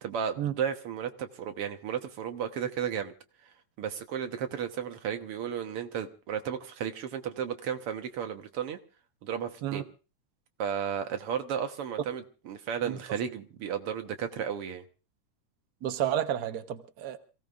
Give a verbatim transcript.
تبقى مم. ضعف مرتب في اوروبا. يعني مرتب في اوروبا كده كده جامد، بس كل الدكاتره اللي سافروا الخليج بيقولوا ان انت مرتبك في الخليج، شوف انت بتقبض كام في امريكا ولا بريطانيا واضربها في اتنين. مم. فالحوار ده اصلا معتمد ان فعلا مم. الخليج بيقدروا الدكاتره قوي يعني. بص هقول لك على حاجه. طب